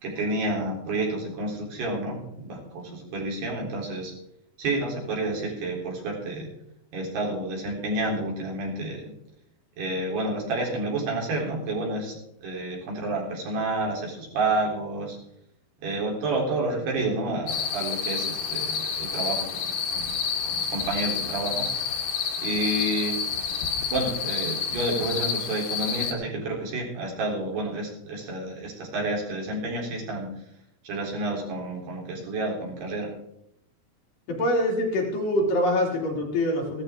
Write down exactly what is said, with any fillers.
que tenía proyectos de construcción, ¿no? Bajo su supervisión. Entonces, sí, no se podría decir que por suerte he estado desempeñando últimamente, eh, bueno, las tareas que me gustan hacer, ¿no? Que bueno, es eh, controlar personal, hacer sus pagos, eh, bueno, todo, todo lo referido, ¿no? a, a lo que es este, el trabajo, los compañeros de trabajo. Y bueno, eh, yo de profesión soy economista, así que creo que sí, ha estado, bueno, es, esta, estas tareas que desempeño sí están relacionadas con, con lo que he estudiado, con mi carrera. ¿Te puedes decir que tú trabajaste con tu tío en la